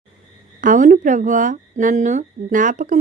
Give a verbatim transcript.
అవును ప్రభువా, నన్ను జ్ఞాపకం